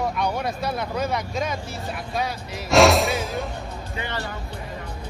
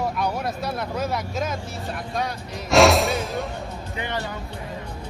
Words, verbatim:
Ahora está la rueda gratis acá en el predio.